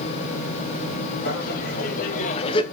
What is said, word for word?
(no speech)